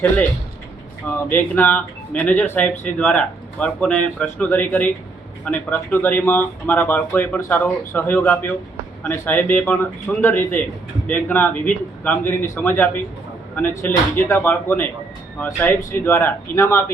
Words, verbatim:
છેલ્લે બેંકના મેનેજર સાહેબ શ્રી દ્વારા બાળકોને પ્રશ્નોત્તરી કરી અને પ્રશ્નોત્તરીમાં અમારા બાળકોએ પણ સારો સહયોગ આપ્યો અને સાહેબે પણ સુંદર રીતે બેંકના વિવિધ કામગીરીની સમજ આપી અને છેલ્લે વિજેતા બાળકોને સાહેબ શ્રી દ્વારા ઇનામ આપી